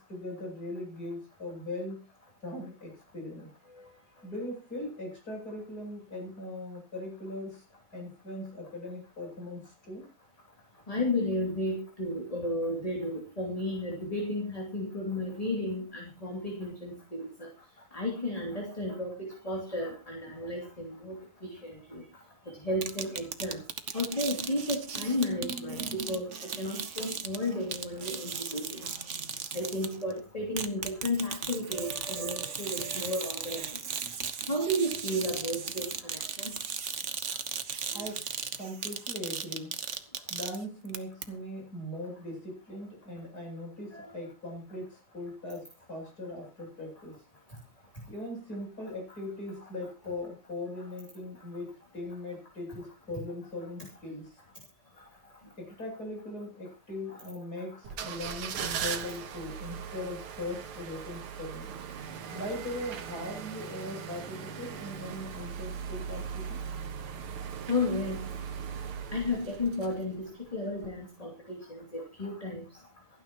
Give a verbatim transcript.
together really gives a well-rounded experience. Do you feel extracurriculum and uh, curriculars influence academic performance too? I believe they do. Uh, they do. For me, uh, debating has improved my reading and comprehension skills. Uh, I can understand topics faster and analyze them more efficiently. It helps in exams. Also, it teaches time management because I cannot spend all day only on debating. I think participating in different activities can make students more organized. How do you feel about this connection? I completely agree. Dance makes me more disciplined, and I notice I complete school tasks faster after practice. Even simple activities like co- coordinating with teammates teaches problem solving skills. Extracurriculum active uh, makes learning enjoyable too instead of just routine study. By the way, have you ever participated in any inter-school competitions? Oh, yes. I have taken part in district level dance competitions a few times.